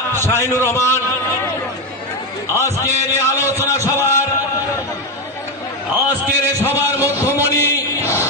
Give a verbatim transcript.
শাহিনুর রহমান আজকের এই আলোচনা সভার আজকের সবার মধ্যমণি